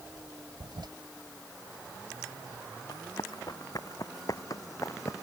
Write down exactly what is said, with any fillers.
(no speech)